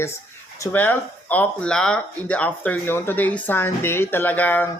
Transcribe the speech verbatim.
is twelfth o'clock in the afternoon. Today is Sunday. Talagang